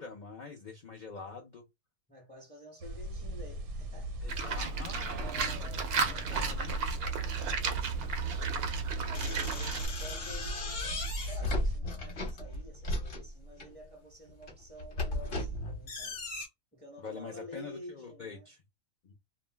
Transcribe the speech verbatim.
mais, deixa mais gelado. Vai quase fazer um sorvetinho daí. Mas ele acabou sendo uma opção melhor assim pra mim, sabe? Porque eu não vale mais a pena leite, do que o leite.